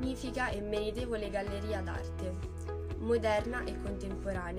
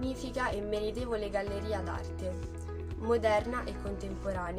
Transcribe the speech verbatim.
Magnifica e meritevole galleria d'arte, moderna e contemporanea.